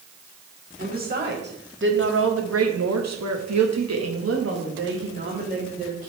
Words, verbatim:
And besides, did not all the great lords swear fealty to England on the day he nominated their